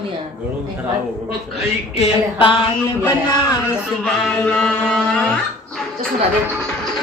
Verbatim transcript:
के पान बनारस वाला।